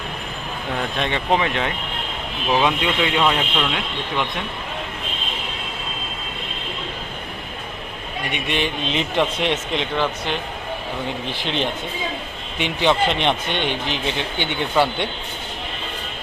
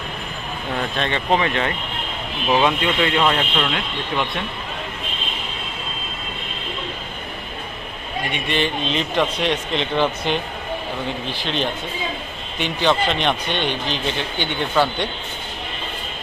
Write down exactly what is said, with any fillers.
জায়গা কমে যায়, ভোগান্তিও তৈরি হয় এক ধরনের, দেখতে পাচ্ছেন। এদিক দিয়ে লিফট আছে, এসকেলেটর আছে এবং এদিকে সিঁড়ি আছে, তিনটি অপশানই আছে এই বি গেটের এদিকের প্রান্তে।